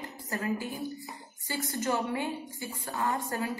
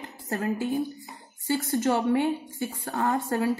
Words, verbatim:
seventeen, six job में six are seventeen